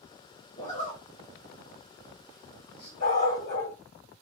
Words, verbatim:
(no speech)